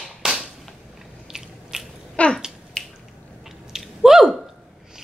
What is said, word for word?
Ah. Woo!